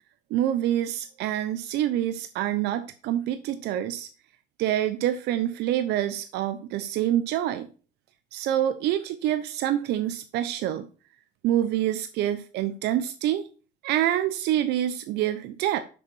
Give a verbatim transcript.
Movies and series are not competitors, they're different flavors of the same joy. So each gives something special. Movies give intensity, and series give depth.